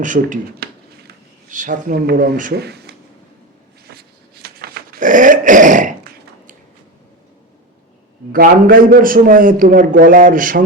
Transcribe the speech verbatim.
অংশটি সাত নম্বর অংশ গান গাইবার সময়ে তোমার গলার